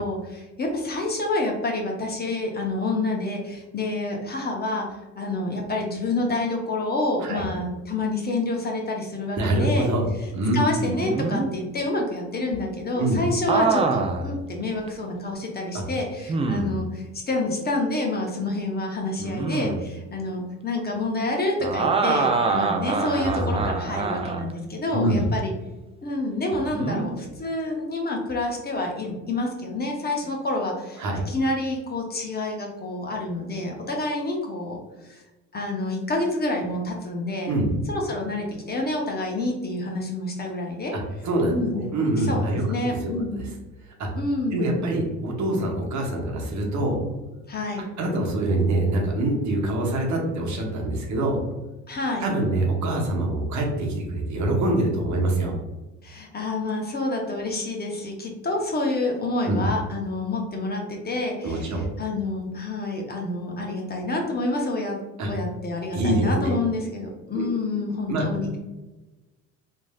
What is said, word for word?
と、やっぱ最初はやっぱり私、あの、女で、で、母は、あの、やっぱり自分の台所を、はい。まあ、たまに占領されたりするわけなるほで、ど。うん、う「使わしてね」とかっん。て言ってうまくやってるんだけど、最うん。初はちょっと「うん？」ああ。って迷惑そうな顔してたりしあ、て、うあの、ん。したんしたんで、まあ、その辺は話うし合いで、ん。あの、「なんか問題ある？」とか言って、まあね、そういうところから入るわけなんですけど、うん。やっぱり、うん、でもなんだろう、うん。普通に、まあ、暮らしてはいいますけどね。最初の頃ははい。いきなりこう違いがこうあるので、お互いにこう、あの、いっかげつぐらいもう経つんで、うん。「そろそろ慣れてきたよね、お互いに」っていう話もしたぐらいで。あ、そうなんですね。うん、うんうん。あ、そうで良かったですすね。良かったです。あ、うん。でもやっぱりお父さんお母さんからすると、あはい。あなたもそういう風にね、なんか「うん？」っていう顔をされたっておっしゃったんですけど、はい。多分ね、お母様も帰ってきてくれて喜んでると思いますよ。ああ、まあ、そうだと嬉しいですし、きっとそういう思いうん。は、あの、持ってもらってて、もちろん。あのはい、あの、ありがたいなと思います。親あ、親ってありがたいいいですね。なと思うんですけど。うで、んうん、本ま当に。